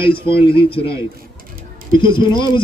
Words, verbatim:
He's finally here today. Because when I was